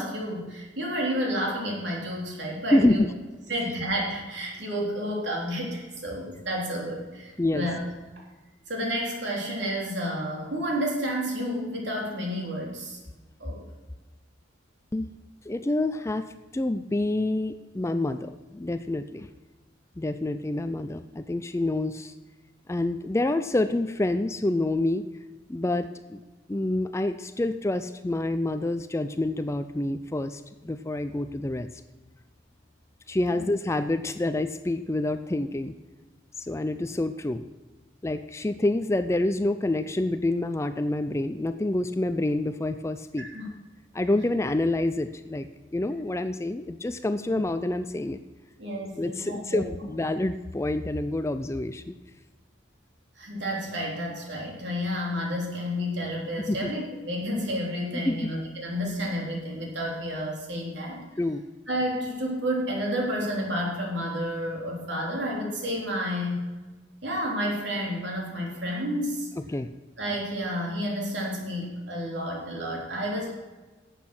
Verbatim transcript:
You, you were you were laughing at my jokes, right? But you said that you overcome it, so that's so good. Yes. Well, so the next question is, uh, who understands you without many words? Oh, It'll have to be my mother, definitely. Definitely my mother. I think she knows. And there are certain friends who know me, but mm I still trust my mother's judgment about me first before I go to the rest. She has this habit that I speak without thinking. So, and it is so true. Like, she thinks that there is no connection between my heart and my brain. Nothing goes to my brain before I first speak. I don't even analyze it. Like, you know what I'm saying? It just comes to my mouth and I'm saying it. yes, It's, it's a exactly. valid point and a good observation. That's right, that's right. Uh, yeah, mothers can be therapists, everything. They can say everything, you know, they can understand everything without we are saying that. True. But to put another person apart from mother or father, I would say my, yeah, my friend, one of my friends. Okay. Like, yeah, he understands me a lot, a lot. I was